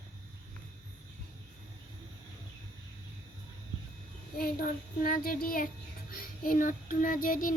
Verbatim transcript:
এই নটটা যদি এই নটটা যদি